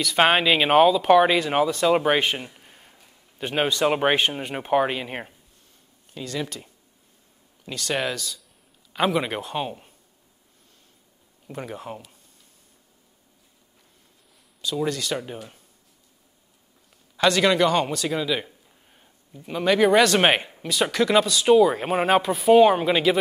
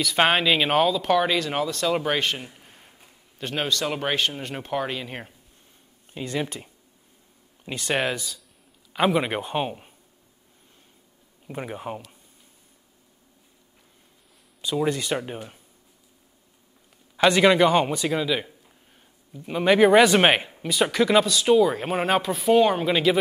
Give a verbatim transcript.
He's finding in all the parties and all the celebration, there's no celebration, there's no party in here. And he's empty. And he says, I'm going to go home. I'm going to go home. So what does he start doing? How's he going to go home? What's he going to do? Maybe a resume. Let me start cooking up a story. I'm going to now perform. I'm going to give a